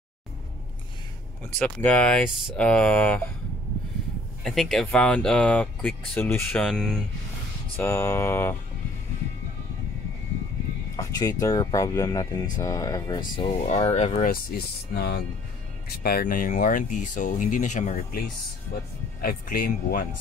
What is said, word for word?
What's up, guys? Uh, I think I found a quick solution sa actuator problem natin sa Everest. So our Everest is nag-expired na yung warranty, so hindi na siya ma-replace, but I've claimed once.